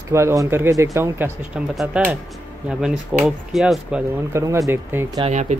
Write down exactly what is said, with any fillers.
उसके बाद ऑन करके देखता हूँ क्या सिस्टम बताता है। यहाँ मैंने इसको ऑफ किया, उसके बाद ऑन करूँगा, देखते हैं क्या यहाँ पे